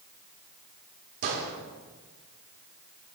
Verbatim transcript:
(no speech)